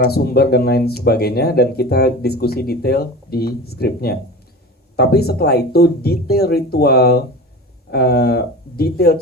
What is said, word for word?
sumber dan lain sebagainya, dan kita diskusi detail di skripnya. Tapi setelah itu detail ritual, uh, detail